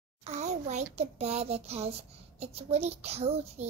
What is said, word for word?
I like the bed. It has, it's really cozy.